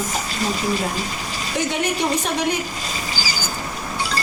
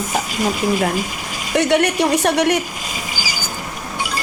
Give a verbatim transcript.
ng pinggan. Uy, galit. Yung isa galit.